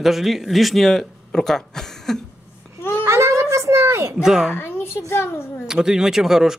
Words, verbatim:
Даже ли, лишняя рука. Она запасная. Да. да. Они всегда нужны. Вот, видимо, чем хорош.